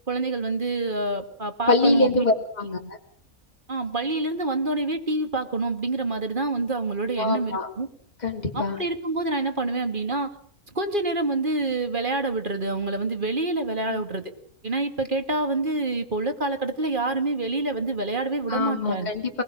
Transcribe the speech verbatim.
குழந்தைகள் வந்து பா பார்க்கணும் பள்ளியிலேருந்து அப்படின்னு வருவாங்க. ஆ பள்ளியிலேருந்து வந்தோனவே டிவி பார்க்கணும் அப்படிங்கிற மாதிரி தான் வந்து அவங்களோட எண்ணம் ஆமா. இருக்கும். கண்டிப்பா. அப்படி இருக்கும்போது நான் என்ன பண்ணுவேன் அப்படின்னா, கொஞ்ச நேரம் வந்து விளையாட விடுறது. அவங்கள வந்து வெளியில விளையாட விடுறது. ஏன்னா இப்ப கேட்டா வந்து இப்போ உள்ள காலகட்டத்தில யாருமே வெளியில வந்து விளையாடவே ஆமா. விடமாட்றாங்க. கண்டிப்பா.